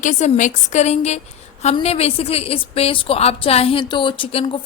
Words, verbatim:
तरीके से मिक्स करेंगे। हमने बेसिकली इस पेस्ट को आप चाहें तो चिकन को